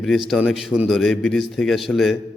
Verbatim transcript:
ব্রিজটা অনেক সুন্দর। এই ব্রিজ থেকে আসলে